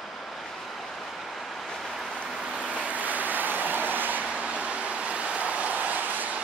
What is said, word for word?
(no speech)